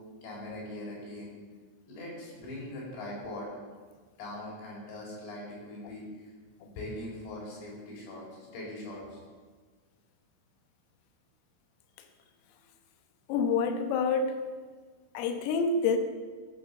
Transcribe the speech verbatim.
camera gear again. Let's bring a tripod down and the sliding will be begging for safety shots, steady shots. What about? I think this